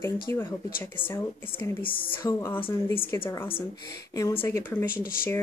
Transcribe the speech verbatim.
thank you. I hope you check us out. It's going to be so awesome. These kids are awesome. And once I get permission to share